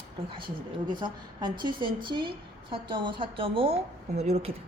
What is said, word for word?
이렇게 가시면 돼요. 여기서 한 칠 센티미터, 사 점 오, 사 점 오 보면 이렇게